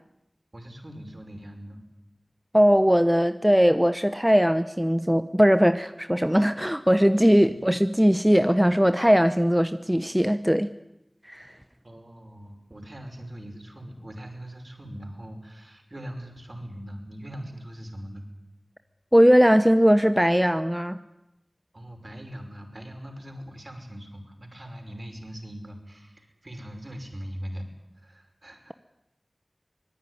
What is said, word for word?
我是处女座的呀，你呢？哦，我的，对，我是太阳星座，不是不是，说什么呢？我是巨，我是巨蟹。我想说，我太阳星座是巨蟹，对。哦，我太阳星座也是处女，我太阳星座是处女，然后月亮是双鱼呢。你月亮星座是什么呢？我月亮星座是白羊啊。哦，白羊啊，白羊那不是火象星座吗？那看来你内心是一个非常热情的一个人。